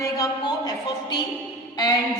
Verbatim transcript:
आपको F of T and